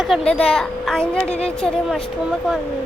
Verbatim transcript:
കണ്ടത് അതിൻ്റെ അടിയിൽ ചെറിയ മഷ്റൂമൊക്കെ വന്നു.